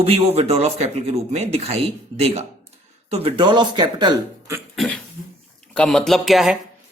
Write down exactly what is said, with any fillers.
भी वो withdrawal of capital के रूप में दिखाई देगा। तो विड्रॉल ऑफ कैपिटल का मतलब क्या है?